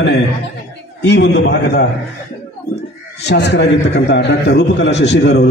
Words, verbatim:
ಈ ಒಂದು ಭಾಗದ ಶಾಸಕರಾಗಿರ್ತಕ್ಕಂಥ ಡಾಕ್ಟರ್ ರೂಪಕಲಾ ಶಶಿಧರ್ ಅವರು